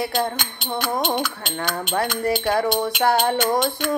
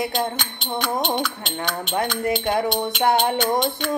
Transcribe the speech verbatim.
करो खाना बंद करो सालो।